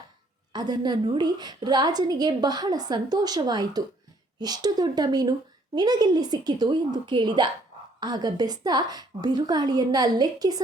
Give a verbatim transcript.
ಅದನ್ನು ನೋಡಿ ರಾಜನಿಗೆ ಬಹಳ ಸಂತೋಷವಾಯಿತು. ಇಷ್ಟು ದೊಡ್ಡ ಮೀನು ನಿನಗೆಲ್ಲಿ ಸಿಕ್ಕಿತು ಎಂದು ಕೇಳಿದ. ಆಗ ಬೆಸ್ತ ಬಿರುಗಾಳಿಯನ್ನು ಲೆಕ್ಕಿಸ